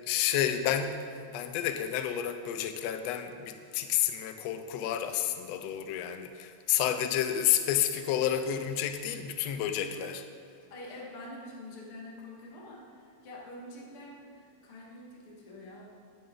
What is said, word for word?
Şey, ben bende de genel olarak böceklerden bir tiksinme, korku var aslında, doğru yani. Sadece spesifik olarak örümcek değil, bütün böcekler. Ay evet, ben de bütün böceklerden korkuyorum ama ya örümcekler kalbimi tıklatıyor ya.